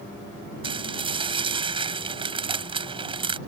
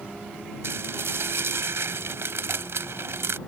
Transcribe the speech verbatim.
(no speech)